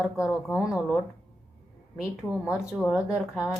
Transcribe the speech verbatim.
કરો ઘઉંનો લોટ, મીઠું, મરચું, હળદર, ખાવાનું